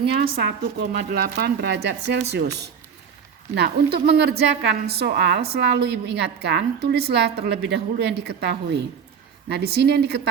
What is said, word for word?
satu koma delapan derajat Celcius. Nah, untuk mengerjakan soal selalu Ibu ingatkan, tulislah terlebih dahulu yang diketahui. Nah, di sini yang diketahui